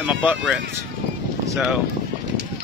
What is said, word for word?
My butt ripped. So